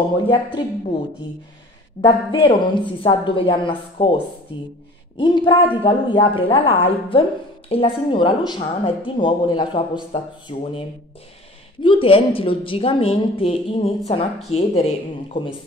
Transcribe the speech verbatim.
gli attributi davvero non si sa dove li ha nascosti. In pratica lui apre la live e la signora Luciana è di nuovo nella sua postazione. Gli utenti logicamente iniziano a chiedere come